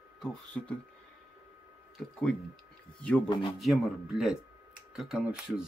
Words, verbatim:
то все это такой ебаный демор, блядь. Как оно все